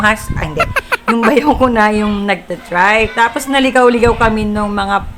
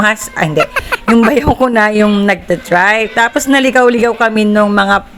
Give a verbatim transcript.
Ay, hindi. Yung bayaw ko na yung nagtatry. Tapos naligaw-ligaw kami nung mga